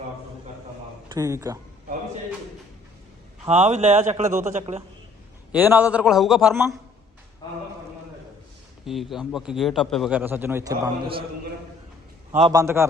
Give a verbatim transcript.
ਠੀਕ ਆ ਹਾਂ ਵੀ ਲਿਆ ਚੱਕ ਲਿਆ ਦੋ ਤਾਂ ਚੱਕ ਲਿਆ ਇਹਦੇ ਨਾਲ ਤਾਂ ਤੇਰੇ ਕੋਲ ਹੋਊਗਾ ਫਰਮਾ ਠੀਕ ਆ ਬਾਕੀ ਗੇਟ ਆਪੇ ਵਗੈਰਾ ਸੱਜਣੋ ਇੱਥੇ ਬੰਦ ਹਾਂ ਬੰਦ ਕਰ